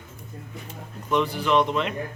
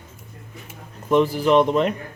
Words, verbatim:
Closes all the way.